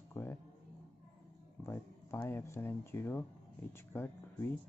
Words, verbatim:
square by pi epsilon zero h cut v